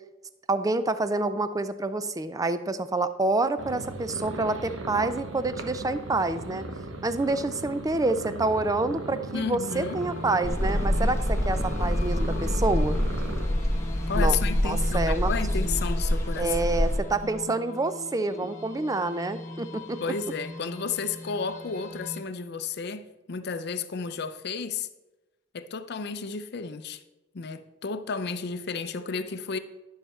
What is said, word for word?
alguém tá fazendo alguma coisa pra você, aí o pessoal fala: "Ora por essa pessoa pra ela ter paz e poder te deixar em paz", né. Mas não deixa de ser um interesse, você tá orando pra que você Uhum. tenha paz, né, mas será que você quer essa paz mesmo da pessoa? Qual é a sua No nossa, intenção, é né, qual uma é a intenção do seu coração? é, você tá pensando em você, vamos combinar, né. Pois é, quando você se coloca o outro acima de você, muitas vezes como Jó fez, é totalmente diferente, né, totalmente diferente. Eu creio que foi